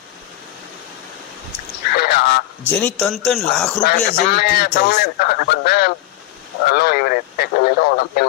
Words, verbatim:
જેની ત્રણ ત્રણ લાખ રૂપિયા જેની ફી થાય છે. હેલો એવી રીતે એક મિનિટ હું લખીને